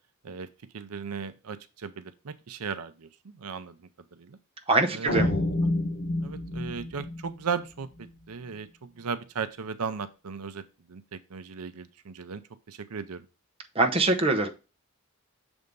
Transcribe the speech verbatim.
Eee, fikirlerini açıkça belirtmek işe yarar diyorsun, eee, anladığım kadarıyla. Aynı Eee, fikirdeyim. evet, eee, ya, çok güzel bir sohbetti. Eee, çok güzel bir çerçevede anlattın, özetledin teknolojiyle ilgili düşüncelerini. Çok teşekkür ediyorum. Ben teşekkür ederim.